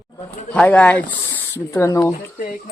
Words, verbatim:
hi guys मित्रांनो,